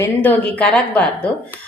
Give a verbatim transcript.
ಬೆಂದೋಗಿ ಕರಗಬಾರ್ದು.